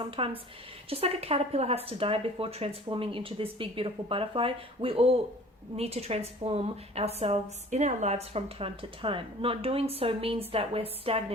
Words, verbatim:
Sometimes, just like a caterpillar has to die before transforming into this big, beautiful butterfly, we all need to transform ourselves in our lives from time to time. Not doing so means that we're stagnant